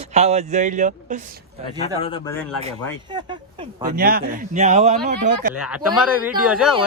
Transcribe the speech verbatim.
આવાજ જોઈ લો હજી તો બધાને લાગે ભાઈ ન્યા ન્યા હવા નો ઠોક. આ તમારો વિડિયો છે.